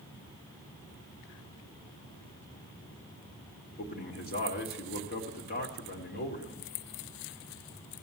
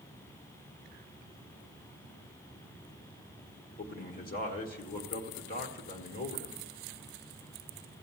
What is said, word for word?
Opening his eyes, he looked up at the doctor bending over him.